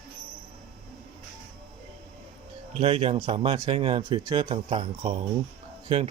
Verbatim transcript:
และยังสามารถใช้งานฟีเจอร์ต่างๆของเครื่อง